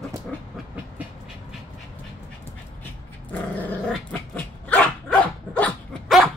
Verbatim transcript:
(no speech)